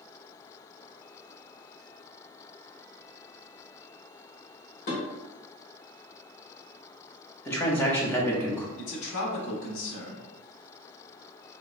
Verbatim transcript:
The transaction had been concluded. It's a tropical concern.